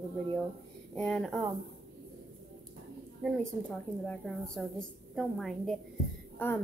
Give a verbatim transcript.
the video. And, um, I'm gonna make some talking in the background, so just don't mind it. Um,